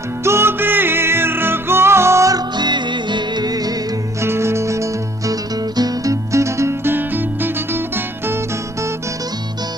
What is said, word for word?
tu ti ricordi